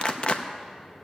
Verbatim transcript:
(no speech)